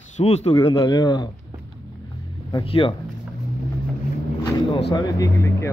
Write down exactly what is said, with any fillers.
Susto, grandalhão. Aqui, ó. Ele não sabe o que, que ele quer.